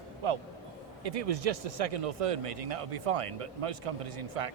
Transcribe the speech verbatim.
Well, if it was just a second or third meeting, that would be fine. But most companies, in fact,